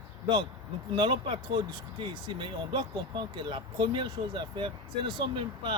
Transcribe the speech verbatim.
Donc, nous n'allons pas trop discuter ici, mais on doit comprendre que la première chose à faire, ce ne sont même pas